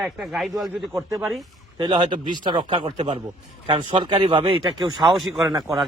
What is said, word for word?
একটা গাইড ওয়াল যদি করতে পারি তাহলে হয়তো ব্রিজটা রক্ষা করতে পারবো, কারণ সরকারি ভাবে এটা কেউ সাহসী করে না করার